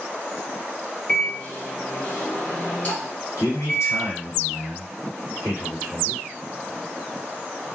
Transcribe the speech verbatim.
Give me time, little man, Cato retorted.